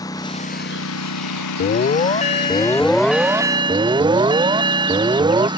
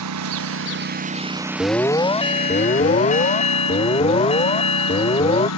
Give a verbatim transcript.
(no speech)